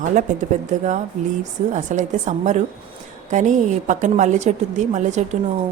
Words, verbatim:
చాలా పెద్ద పెద్దగా లీవ్స్. అసలైతే సమ్మరు కానీ పక్కన మల్లె చెట్టు ఉంది. మల్లె చెట్టును